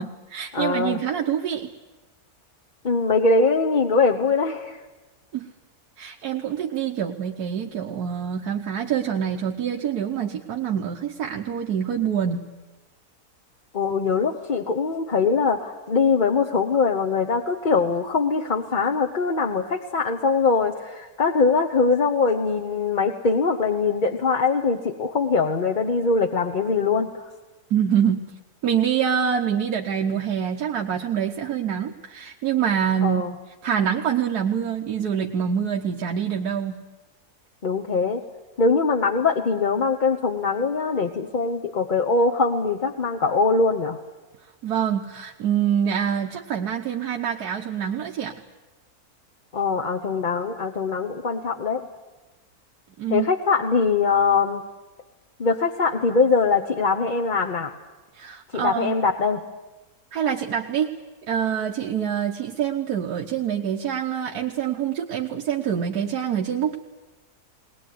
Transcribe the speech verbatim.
Nhưng mà nhìn À, khá là thú vị. ừm, mấy cái đấy nhìn có vẻ vui đấy. Em cũng thích đi kiểu mấy cái kiểu ờ, khám phá chơi trò này trò kia, chứ nếu mà chỉ có nằm ở khách sạn thôi thì hơi buồn. Ồ, nhiều lúc chị cũng thấy là đi với một số người mà người ta cứ, kiểu, không đi khám phá mà cứ nằm ở khách sạn xong rồi các thứ, các thứ, xong rồi nhìn máy tính hoặc là nhìn điện thoại ấy, thì chị cũng không hiểu là người ta đi du lịch làm cái gì luôn. Mình đi ờ, mình đi đợt này mùa hè chắc là vào trong đấy sẽ hơi nắng, nhưng mà Ờ, thà nắng còn hơn là mưa, đi du lịch mà mưa thì chả đi được đâu. đúng thế. Nếu như mà nắng vậy thì nhớ mang kem chống nắng nhá, để chị xem chị có cái ô không thì chắc mang cả ô luôn nhỉ? Vâng, ừm, à, chắc phải mang thêm hai ba cái áo chống nắng nữa chị ạ. Ờ, áo chống nắng, áo chống nắng cũng quan trọng đấy. Thế Ừm, khách sạn thì, ờ, việc khách sạn thì bây giờ là chị làm hay em làm nào? Chị ờ, đặt hay em đặt đây? hay là chị đặt đi. Ờ, chị ờ, chị xem thử ở trên mấy cái trang, ờ, em xem hôm trước em cũng xem thử mấy cái trang ở trên book